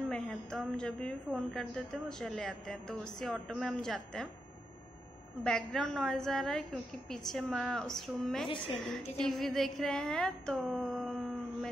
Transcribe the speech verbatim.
में है तो हम जब भी फ़ोन कर देते हैं वो चले आते हैं, तो उसी ऑटो में हम जाते हैं। बैकग्राउंड नॉइज़ आ रहा है क्योंकि पीछे माँ उस रूम में टीवी देख रहे हैं, तो